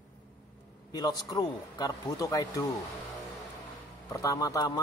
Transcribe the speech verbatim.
Pilot Screw Kabuto Kaido. Pertama-tama